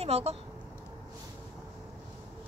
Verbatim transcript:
먹어.